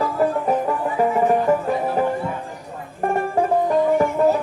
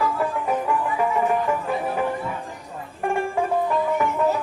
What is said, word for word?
(no speech)